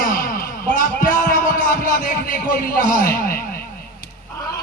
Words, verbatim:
बड़ा प्यारा मुकाबला देखने को मिल रहा है।